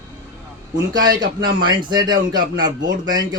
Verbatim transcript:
उनका एक अपना माइंडसेट है, उनका अपना वोट बैंक है,